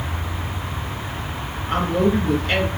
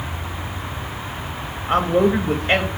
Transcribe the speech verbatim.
I'm loaded with everything.